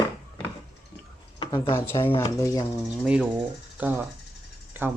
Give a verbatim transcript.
ต้องการใช้งานหรือยังไม่รู้ก็